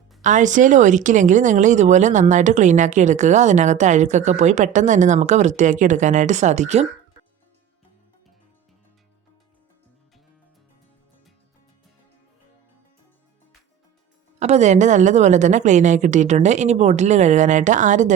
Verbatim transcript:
ആഴ്ചയിൽ ഒരിക്കലെങ്കിലും നിങ്ങൾ ഇതുപോലെ നന്നായിട്ട് ക്ലീനാക്കി എടുക്കുക. അതിനകത്ത് അഴുക്കൊക്കെ പോയി പെട്ടെന്ന് തന്നെ നമുക്ക് വൃത്തിയാക്കി എടുക്കാനായിട്ട് സാധിക്കും. അപ്പോൾ ഇതേണ്ട നല്ലതുപോലെ തന്നെ ക്ലീനായി കിട്ടിയിട്ടുണ്ട്. ഇനി ബോട്ടിൽ കഴുകാനായിട്ട് ആരും